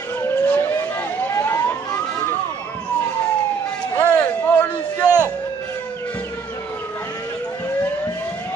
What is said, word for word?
Révolution!